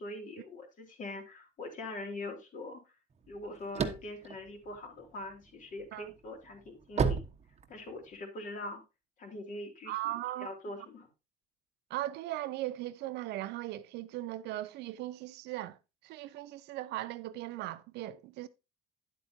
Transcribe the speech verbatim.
所以我之前我家人也有说，如果说编程能力不好的话，其实也可以做产品经理，但是我其实不知道产品经理具体是要做什么。啊，对呀、你也可以做那个，然后也可以做那个数据分析师啊。数据分析师的话，那个编码编就是